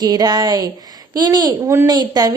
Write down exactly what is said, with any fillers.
இருக்கிறாய். இனி உன்னை தவிர